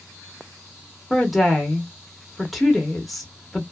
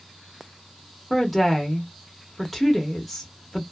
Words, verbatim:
For a day, for two days, the